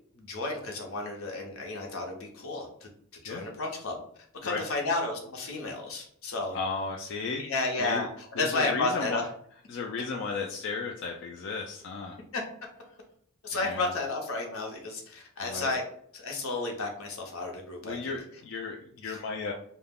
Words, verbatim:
join because I wanted to, and you know, I thought it'd be cool to to join a Yeah. brunch club. But come to Right. find out, it was all females. So Oh, see? yeah, yeah, See? that's There's a why I brought reason that why up. there's a reason why that stereotype exists, huh? So I brought Man. that up right now because I so Right. I I slowly backed myself out of the group, Well, I you're think. you're you're my, uh